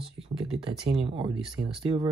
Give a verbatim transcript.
you can get the titanium or the stainless steel version.